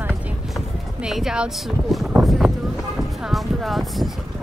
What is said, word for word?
已经每一家都吃过了，所以就常常不知道要吃什么。